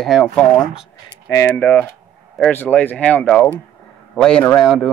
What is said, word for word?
Hound Farms, and uh, there's the lazy hound dog laying around doing